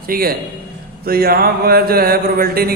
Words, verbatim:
ठीक है। तो यहाँ पर जो है प्रोबेबिलिटी